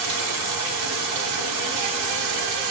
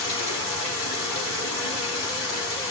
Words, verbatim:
(no speech)